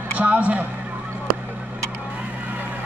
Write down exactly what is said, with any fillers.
Chào xe.